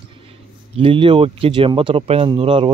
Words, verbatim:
lily ಅಕ್ಕಿ ಎಂಬತ್ತು ರೂಪಾಯಿನ ನೂರ ಅರವತ್ತು